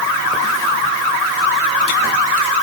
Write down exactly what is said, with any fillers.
(no speech)